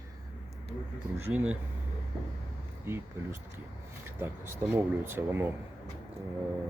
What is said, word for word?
пружини і пелюстки. Так, встановлюється воно